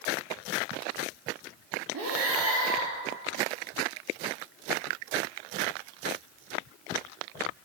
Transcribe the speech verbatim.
(no speech)